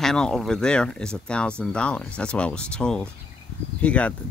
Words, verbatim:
panel over there is a thousand dollars. That's what I was told. He got the